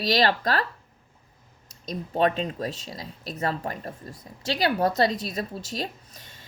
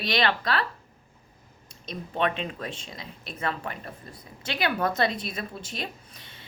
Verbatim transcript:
ये आपका important question है एग्ज़ाम पॉइंट ऑफ व्यू से, ठीक है। बहुत सारी चीज़ें पूछिए।